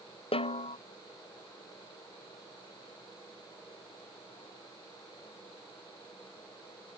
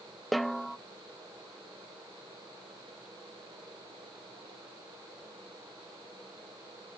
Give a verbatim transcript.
(no speech)